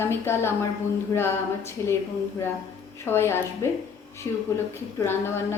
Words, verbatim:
আগামীকাল আমার বন্ধুরা, আমার ছেলের বন্ধুরা সবাই আসবে। সে উপলক্ষে একটু রান্নাবান্না